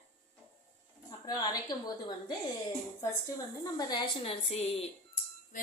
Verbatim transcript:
அப்புறம் அரைக்கும் போது வந்து ஃபஸ்ட்டு வந்து நம்ம ரேஷன் அரிசி